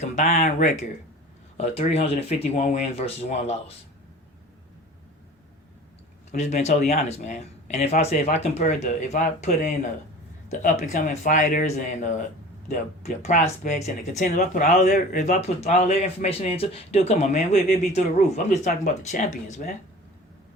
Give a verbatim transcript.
combined record of three hundred fifty-one wins versus one loss. I'm just being totally honest, man. And if I say if I compared the if I put in the the up and coming fighters and uh, the the prospects and the contenders, if I put all their if I put all their information into, dude, come on, man, it'd be through the roof. I'm just talking about the champions, man.